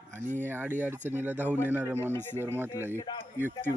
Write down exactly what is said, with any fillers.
आणि अडी अडचणीला धावून येणारा माणूस जर म्हटला व्यक्ती